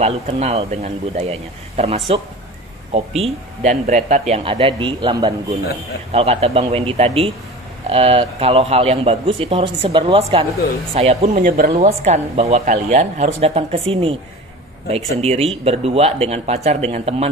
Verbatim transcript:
lalu kenal dengan budayanya, termasuk kopi dan bretat yang ada di Lamban Gunung. Kalau kata Bang Wendy tadi, uh, kalau hal yang bagus itu harus disebarluaskan. Betul. Saya pun menyebarluaskan bahwa kalian harus datang ke sini, baik sendiri, berdua, dengan pacar, dengan teman.